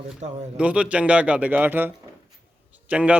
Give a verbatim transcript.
ਦਿੱਤਾ ਹੋਏਗਾ ਦੋਸਤੋ, ਚੰਗਾ ਕੱਦ ਕਾਠ, ਚੰਗਾ